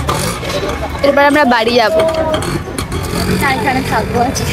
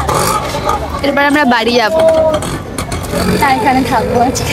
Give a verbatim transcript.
এরপর আমরা বাড়ি যাবো। এখানে থাকবো আজকে।